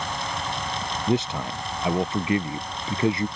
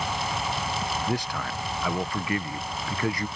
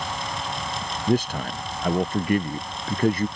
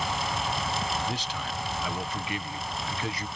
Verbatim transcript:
This time I will forgive you because you